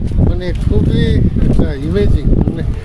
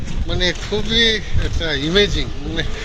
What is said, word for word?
মানে খুবই একটা ইমেজিং, মানে